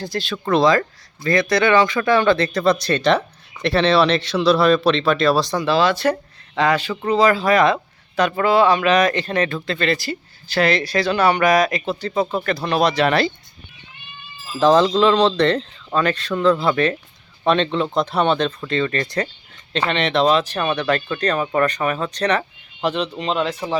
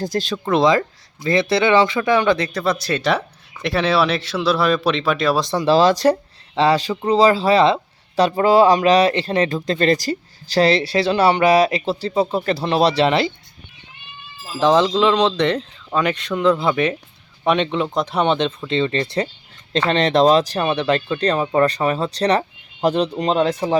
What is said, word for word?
এসেছে শুক্রবার ভেতরের অংশটা আমরা দেখতে পাচ্ছি, এটা এখানে অনেক সুন্দরভাবে পরিপাটি অবস্থান দেওয়া আছে। শুক্রবার হয় তারপরেও আমরা এখানে ঢুকতে পেরেছি, সেই সেই জন্য আমরা এই কর্তৃপক্ষকে ধন্যবাদ জানাই। দেওয়ালগুলোর মধ্যে অনেক সুন্দরভাবে অনেকগুলো কথা আমাদের ফুটে উঠেছে। এখানে দেওয়া আছে আমাদের বাক্যটি আমার পড়ার সময় হচ্ছে না। হযরত উমর আলাইহিস সালাম